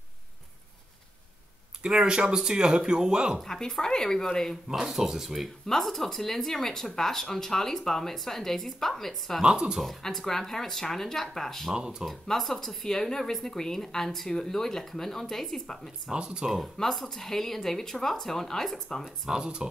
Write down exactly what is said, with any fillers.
G'day Shabbos to you, I hope you're all well. Happy Friday, everybody. Mazel tov this week. Mazel tov to Lindsay and Richard Bash on Charlie's bar mitzvah and Daisy's bat mitzvah. Mazel tov. And to grandparents Sharon and Jack Bash. Mazel tov. Mazel tov to Fiona Risner Green and to Lloyd Leckerman on Daisy's bat mitzvah. Mazel tov. Mazel tov to Haley and David Travato on Isaac's bar mitzvah. Mazel tov.